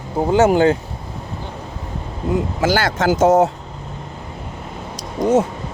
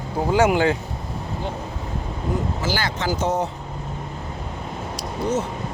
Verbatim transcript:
ตัวเริ่มเลยมันลากพันโตอู้